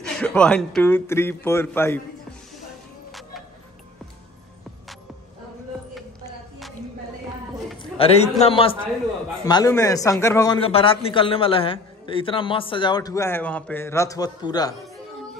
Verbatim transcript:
One, two, three, four, five. अरे इतना मस्त मालूम है, शंकर भगवान का बारात निकलने वाला है तो इतना मस्त सजावट हुआ है वहाँ पे, रथ वथ पूरा।